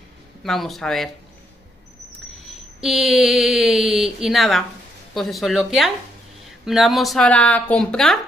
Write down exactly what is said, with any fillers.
Vamos a ver. Y, y nada, pues eso es lo que hay. Vamos ahora a comprar